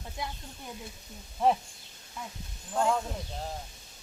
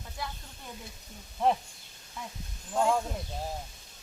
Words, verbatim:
पचास रुपये दै छियै है है